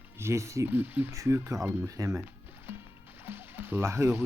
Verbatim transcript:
Jesse üç yük almış hemen. Allah'ı yok